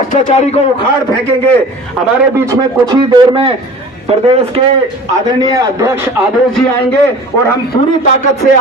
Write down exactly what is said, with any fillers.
भ्रष्टाचारी को उखाड़ फेंकेंगे। हमारे बीच में कुछ ही देर में प्रदेश के आदरणीय अध्यक्ष आदेश जी आएंगे और हम पूरी ताकत से